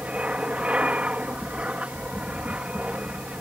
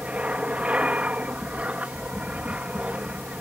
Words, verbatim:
(no speech)